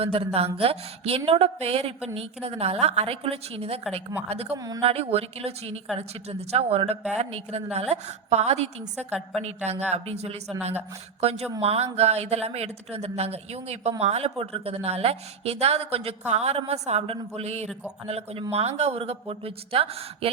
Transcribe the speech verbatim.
வந்திருந்தாங்க. என்னோட பெயர் இப்போ நீக்கிறதுனால அரை கிலோ சீனி தான் கிடைக்குமா, அதுக்கு முன்னாடி ஒரு கிலோ சீனி கிடைச்சிட்டு இருந்துச்சா, அவரோட பெயர் நீக்கிறதுனால பாதி திங்ஸை கட் பண்ணிட்டாங்க அப்படின்னு சொல்லி சொன்னாங்க. கொஞ்சம் மாங்காய் இதெல்லாமே எடுத்துட்டு வந்திருந்தாங்க. இவங்க இப்போ மாலை போட்டிருக்கிறதுனால ஏதாவது கொஞ்சம் காரமாக சாப்பிடணும் போலே இருக்கும், அதனால கொஞ்சம் மாங்காய் ஊறுகாய் போட்டு வச்சுட்டா